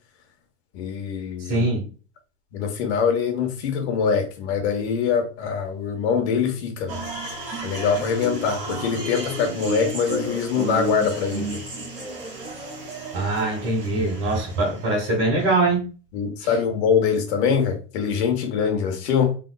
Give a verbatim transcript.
E, Sim. e no final ele não fica com o moleque, mas daí a- a- o irmão dele fica, né? É legal pra arrebentar, porque ele tenta ficar com o moleque, mas o juiz não dá a guarda pra ele. Ah, entendi. Nossa, pa- parece ser bem legal, hein? E sabe o bom deles também, cara? Aquele Gente Grande, assistiu?